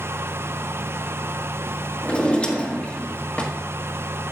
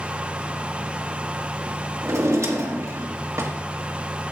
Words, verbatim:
(no speech)